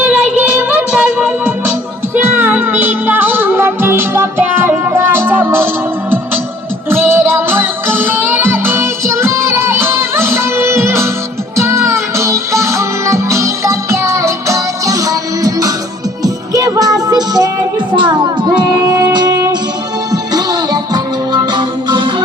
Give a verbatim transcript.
शांति का उन्नति का प्यार का चमन, मेरा मुल्क मेरा देश मेरा ये वतन, शांति का उन्नति का प्यार का चमन, इसके वास्ते निसार है